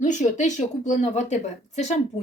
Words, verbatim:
Ну що, те, що куплено в АТБ, це шампунь.